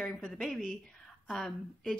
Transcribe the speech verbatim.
caring for the baby, um, it